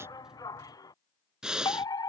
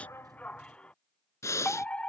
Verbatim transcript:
(no speech)